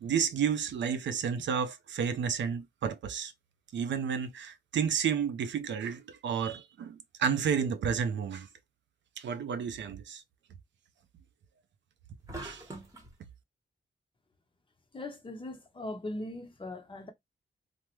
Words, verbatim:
This gives life a sense of fairness and purpose. Even when things seem difficult or unfair in the present moment. What, what do you say on this? Yes, this is a belief uh,